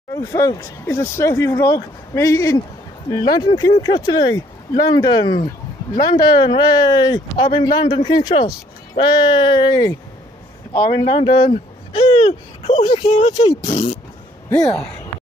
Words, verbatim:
Hello folks, it's a selfie vlog, me in London King's Cross today. London, London, way! I'm in London King's Cross, way! I'm in London. Ooh, cool security! Yeah.